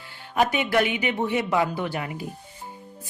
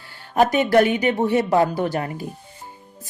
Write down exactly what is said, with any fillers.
ਅਤੇ ਗਲੀ ਦੇ ਬੂਹੇ ਬੰਦ ਹੋ ਜਾਣਗੇ।